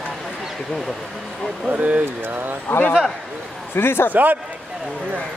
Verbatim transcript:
अरे यार Sudhir sir Sudhir sir